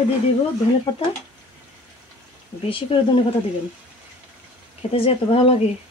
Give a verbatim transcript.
দিয়ে দিব ধনে পাতা, বেশি করে ধনে পাতা দিবেন, খেতে যে এত ভালো লাগে।